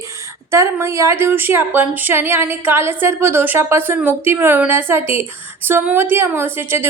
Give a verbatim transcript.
तर मग या दिवशी आपण शनी आणि कालसर्प दोषापासून मुक्ती मिळवण्यासाठी सोमवती अमावस्येच्या दिवशी